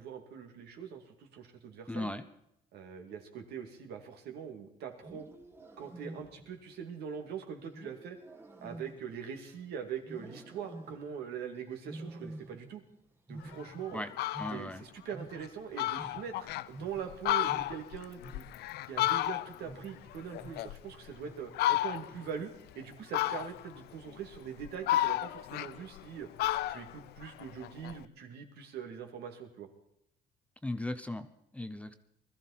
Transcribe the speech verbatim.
vois un peu les choses, hein, surtout sur le château de Versailles. Ouais. Euh, il y a ce côté aussi, bah, forcément, où tu apprends quand tu es un petit peu, tu sais, mis dans l'ambiance, comme toi tu l'as fait, avec euh, les récits, avec euh, l'histoire, comment euh, la, la négociation, je ne connaissais pas du tout. Donc franchement, ouais. Ouais, ouais. c'est super intéressant et de se mettre dans la peau de quelqu'un qui, qui a déjà tout appris, qui connaît un peu ça, je pense que ça doit être euh, encore une plus-value et du coup ça te permet peut-être de te concentrer sur des détails que tu n'aurais pas forcément vu si euh, tu écoutes plus que Joe Kidd ou que tu lis plus euh, les informations, tu vois. Exactement, exact.